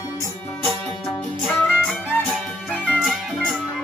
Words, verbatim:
(no speech)